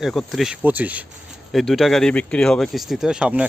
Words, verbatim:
একত্রিশ পঁচিশ এই দুইটা গাড়ি বিক্রি হবে কিস্তিতে। সামনে